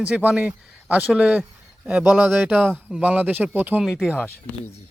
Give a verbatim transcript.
ইঞ্চি পানি আসলে বলা যায় এটা বাংলাদেশের প্রথম ইতিহাস। জি জি